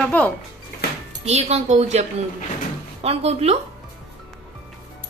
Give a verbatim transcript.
ये कौन कहूँ कौन कहलु